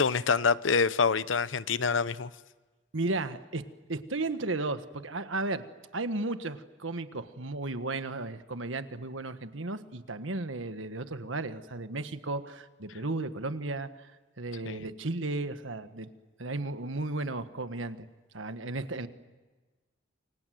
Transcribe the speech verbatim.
¿Un stand-up eh, favorito en Argentina ahora mismo? Mirá, est- estoy entre dos, porque a, a ver, hay muchos cómicos muy buenos, eh, comediantes muy buenos argentinos y también de, de- de otros lugares, o sea, de México, de Perú, de Colombia, de, de Sí. Chile, o sea, de- hay mu- muy, buenos comediantes. O sea, en este, en